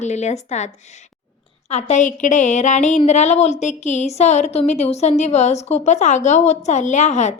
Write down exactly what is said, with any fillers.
लागलेले असतात. आता इकडे राणी इंद्राला बोलते की सर तुम्ही दिवसेंदिवस खूपच आगाऊ होत चालले आहात.